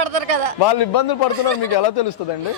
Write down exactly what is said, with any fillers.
వాళ్ళు ఇబ్బందులు పడుతున్నారు మీకు ఎలా తెలుస్తుందండి?